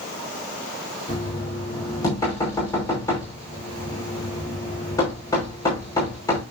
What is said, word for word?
(no speech)